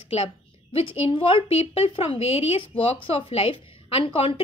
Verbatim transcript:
Club, which involve people from various walks of life and contribute